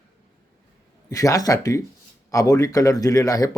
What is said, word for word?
ह्यासाठी अबोली कलर दिलेला आहे.